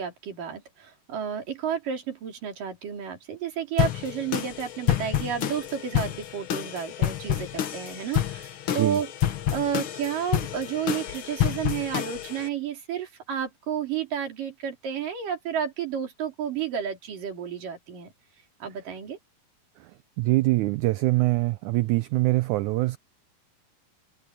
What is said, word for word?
आपकी बात। अ, एक और प्रश्न पूछना चाहती हूँ मैं आपसे, जैसे कि आप सोशल मीडिया पे आपने बताया कि आप दोस्तों के साथ भी फ़ोटोज़ डालते हैं, चीज़ें करते हैं, है ना? तो जी। अ, क्या अ, जो ये क्रिटिसिज़्म है, आलोचना है, ये सिर्फ़ आपको ही टारगेट करते हैं या फिर आपके दोस्तों को भी गलत चीज़ें बोली जाती हैं? आप बताएँगे? जी, जी। जैसे मैं अभी बीच में मेरे फ़ॉलोअर्स